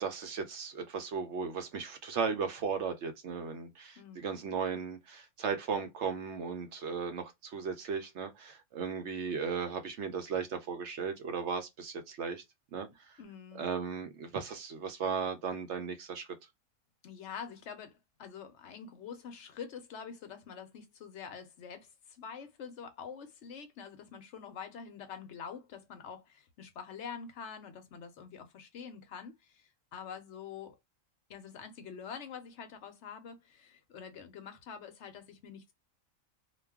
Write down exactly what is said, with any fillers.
das ist jetzt etwas so, wo was mich f total überfordert jetzt, ne, wenn die Mhm. ganzen neuen Zeitformen kommen und, äh, noch zusätzlich, ne? Irgendwie, äh, habe ich mir das leichter vorgestellt oder war es bis jetzt leicht, ne? Mhm. Ähm, was hast was war dann dein nächster Schritt? Ja, also ich glaube also ein großer Schritt ist, glaube ich, so, dass man das nicht zu sehr als Selbstzweifel so auslegt, ne? Also, dass man schon noch weiterhin daran glaubt, dass man auch 'ne Sprache lernen kann und dass man das irgendwie auch verstehen kann. Aber so ja, so das einzige Learning, was ich halt daraus habe oder ge gemacht habe, ist halt, dass ich mir nicht